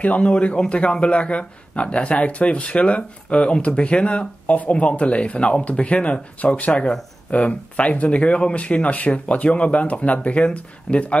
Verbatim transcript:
je dan nodig om te gaan beleggen? Nou, daar zijn eigenlijk twee verschillen. Uh, om te beginnen of om van te leven. Nou, om te beginnen zou ik zeggen um, vijfentwintig euro misschien als je wat jonger bent of net begint en dit